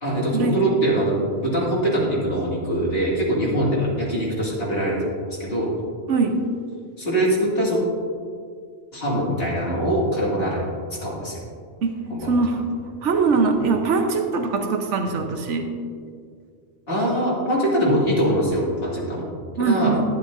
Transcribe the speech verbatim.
あ、えっと、トリンドルっていうのは、あの、豚のほっぺたの肉のお肉で、結構日本では焼肉として食べられると思うんですけど、はい。それで作ったそのハムみたいなのをカルボナーラに使うんですよ。え、本その、ハ場の時は。ハムのな、いや、パンチェッタとか使ってたんですよ、私。ああ、パンチェッタでもいいと思いますよ、パンチェッタも。ただ、はいはい。